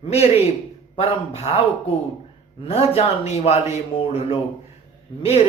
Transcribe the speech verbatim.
मेरे परम भाव को न जानने वाले मूढ़ लोग मेरे